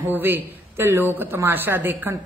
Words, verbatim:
ਹੋਵੇ ਤੇ ਲੋਕ ਤਮਾਸ਼ਾ ਦੇਖਣ